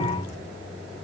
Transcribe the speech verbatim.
(no speech)